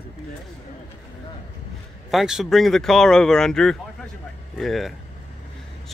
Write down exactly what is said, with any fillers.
Thanks for bringing the car over, Andrew. My pleasure, mate. Yeah.